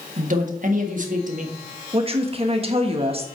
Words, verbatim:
Don't any of you speak to me. What truth can I tell you? Asked